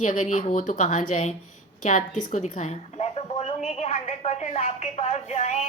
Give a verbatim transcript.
कि अगर ये हो तो कहाँ जाएं, क्या किसको दिखाएं? मैं तो बोलूँगी कि हंड्रेड परसेंट आपके पास जाएं।